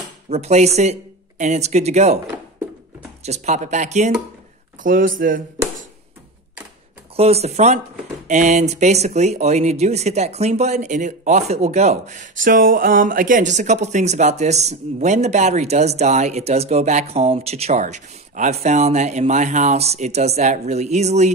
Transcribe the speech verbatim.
replace it, and it's good to go. Just pop it back in, close the, close the front, and basically all you need to do is hit that clean button and it, off it will go. So um, again, just a couple things about this. When the battery does die, it does go back home to charge. I've found that in my house, it does that really easily.